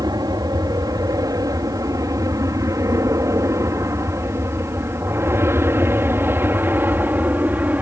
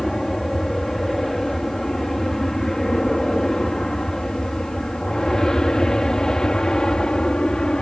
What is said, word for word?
(no speech)